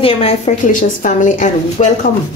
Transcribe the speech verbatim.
Dear my Freckylicious family, and welcome